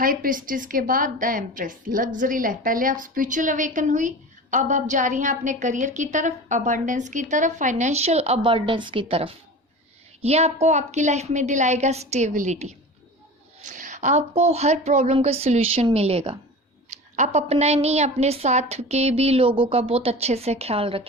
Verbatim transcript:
High priestess के बाद the empress, luxury life. पहले आप स्पिरिचुअल अवेकन हुई, अब आप जा रही हैं अपने करियर की तरफ, अबंडेंस की तरफ, फाइनेंशियल अबंडेंस की तरफ। ये आपको आपकी लाइफ में दिलाएगा स्टेबिलिटी, आपको हर प्रॉब्लम का सलूशन मिलेगा। आप अपना नहीं, अपने साथ के भी लोगों का बहुत अच्छे से ख्याल रखें।